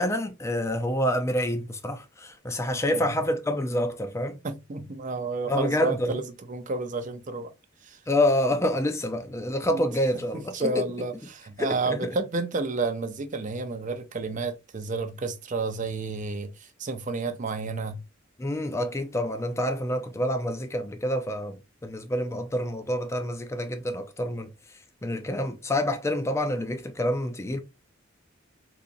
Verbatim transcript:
فعلا آه، هو امير عيد بصراحه. بس شايفها حفله كابلز اكتر، فاهم؟ آه، اه خلاص بقى بجد. انت لازم تكون كابز عشان تروح. اه لسه بقى الخطوه الجايه ان شاء ان الله. شاء الله. آه بتحب انت المزيكا اللي هي من غير كلمات زي الاوركسترا، زي سيمفونيات معينة؟ امم اكيد طبعا، انت عارف ان انا كنت بلعب مزيكا قبل كده، فبالنسبه لي بقدر الموضوع بتاع المزيكا ده جدا اكتر من من الكلام. صعب احترم طبعا اللي بيكتب كلام تقيل،